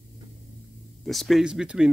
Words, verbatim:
The space between